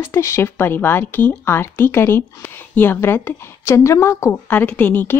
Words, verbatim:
समस्त शिव परिवार की आरती करें। यह व्रत चंद्रमा को अर्घ देने के